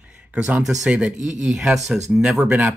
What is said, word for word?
Goes on to say that E E. Hess has never been